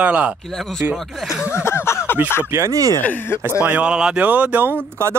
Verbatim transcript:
lá. Que leva uns croques, leva. Bicho ficou pianinha. A espanhola lá deu, deu um, quase deu